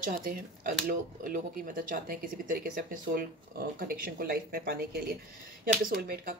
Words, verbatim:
चाहते हैं, लोग लोगों की मदद चाहते हैं किसी भी तरीके से अपने सोल कनेक्शन को लाइफ में पाने के लिए, या फिर सोलमेट का